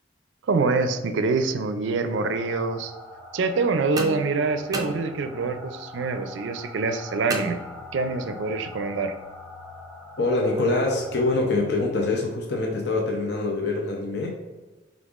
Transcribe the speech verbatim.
¿Cómo es, mi queridísimo Guillermo Ríos? Che, tengo una duda, mira, estoy aburrido y quiero probar cosas nuevas y yo sé que le haces el anime. ¿Qué animes me podrías recomendar? Hola Nicolás, qué bueno que me preguntas eso. Justamente estaba terminando de ver un anime